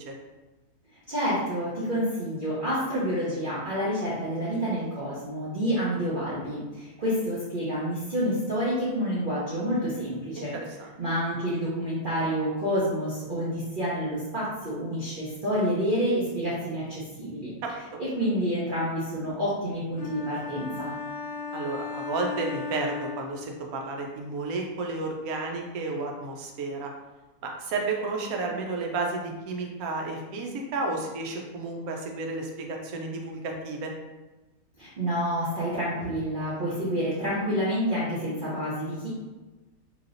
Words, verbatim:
Certo, ti consiglio Astrobiologia alla ricerca della vita nel cosmo di Amedeo Balbi. Questo spiega missioni storiche con un linguaggio molto semplice, ma anche il documentario Cosmos Odissea nello spazio unisce storie vere e spiegazioni accessibili. Capito. E quindi entrambi sono ottimi punti di partenza. Allora, a volte mi perdo quando sento parlare di molecole organiche o atmosfera, ma serve conoscere almeno le basi di chimica e fisica o si riesce comunque a seguire le spiegazioni divulgative? No, stai tranquilla, puoi seguire tranquillamente anche senza basi di